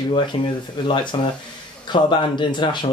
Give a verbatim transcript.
You're working with, with like some of the Club and International